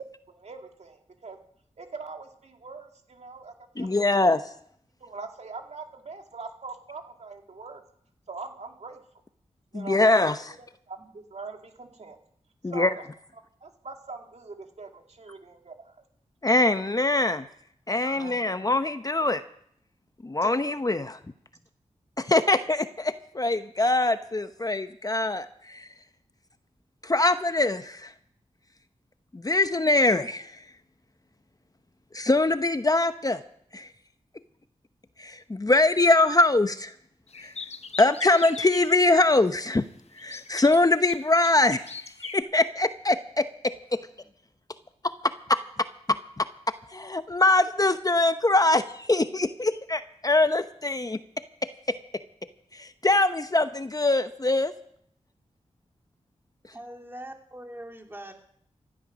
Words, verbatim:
with everything, because it could always be worse, you know. Yes. When I say I'm not the best, but I prophesy the words, so I'm, I'm grateful. You know, yes. I'm just learning to be content. So yes. That's my son good, is that maturity in God. Amen. Amen. Won't he do it? Won't he will? Praise God, sis. Praise God. Prophetess, visionary, soon to be doctor, radio host, upcoming T V host, soon to be bride. My sister in Christ, Ernestine. Tell me something good, sis. Hello, everybody.